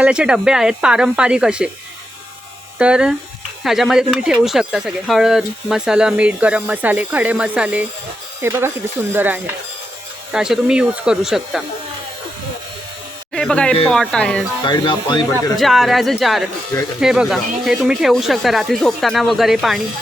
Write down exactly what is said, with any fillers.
मसाल्याचे डबे आहेत पारंपरिक असे, तर ह्याच्यामध्ये तुम्ही ठेवू शकता सगळे हळद, मसाला, मीठ, गरम मसाले, खडे मसाले. हे बघा किती सुंदर आहे, तर असे तुम्ही यूज करू शकता. हे बघा हे पॉट आहे, जार ॲज अ जार. हे बघा हे तुम्ही ठेवू शकता रात्री झोपताना वगैरे पाणी